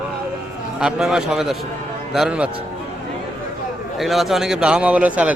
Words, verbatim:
আট নয় মাস হবে দর্শক, দারুণ বাচ্চা। এগুলো বাচ্চা অনেকে ব্রাহ্মা বলেও চালায়।